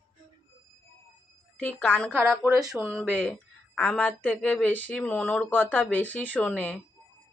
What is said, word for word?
ঠিক কান খাড়া করে শুনবে, আমার থেকে বেশি মনোর কথা বেশি শোনে।